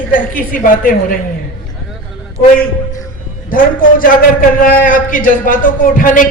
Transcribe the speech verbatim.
तरह की सी बातें हो रही हैं। कोई धर्म को उजागर कर रहा है, आपके जज्बातों को उठाने